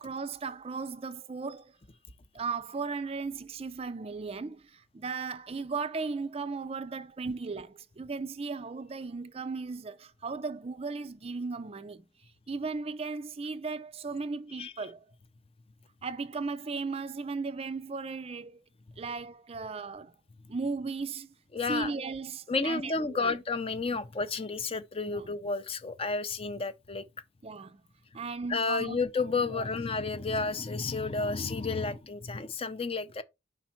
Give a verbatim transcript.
crossed across the four uh, four hundred sixty-five million. The he got a income over the twenty lakhs. You can see how the income is, how the Google is giving a money. Even we can see that so many people have become a famous. Even they went for a like uh, movies, Yeah, serials, many and of them everything. got uh, many opportunities uh, through Yeah, YouTube also. I have seen that, like yeah, and uh, one of YouTuber Varun Aryadya has received a serial acting chance, something like that.